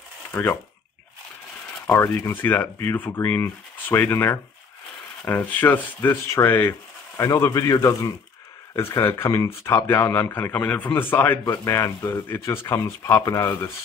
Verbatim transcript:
There we go. Already you can see that beautiful green suede in there. And it's just this tray. I know the video doesn't, is kind of coming top down and I'm kind of coming in from the side, but man, the, it just comes popping out of this